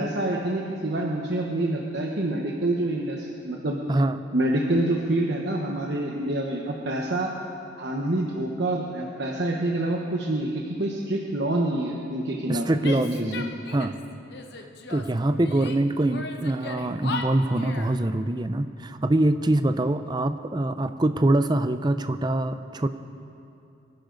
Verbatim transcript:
ऐसा है कि सिवाय मुझे अब यही लगता है कि मेडिकल जो इंडस्ट्री मतलब हाँ मेडिकल जो फील्ड है ना हमारे इंडिया में, अब पैसा, धांधली, धोखा और पै- पैसा इतने के अलावा कुछ नहीं है, क्योंकि कोई स्ट्रिक्ट लॉ नहीं है इनके खिलाफ। स्ट्रिक्ट लॉ नहीं है। हाँ, तो यहाँ पे गवर्नमेंट को इन्वॉल्व होना बहुत ज़रूरी है ना। अभी एक चीज़ बताओ आप, अ, आपको थोड़ा सा हल्का छोटा छोट